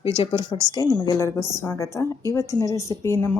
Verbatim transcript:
ವಿಜಯಪುರ ಫುಡ್ಸ್ಗೆ ನಿಮಗೆಲ್ಲರಿಗೂ ಸ್ವಾಗತ. ಇವತ್ತಿನ ರೆಸಿಪಿ ನಮ್ಮ